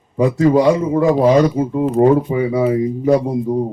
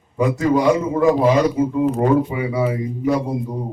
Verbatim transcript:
ప్రతి వాళ్ళు కూడా వాడుకుంటూ రోడ్డు పైన ఇండ్ల ముందు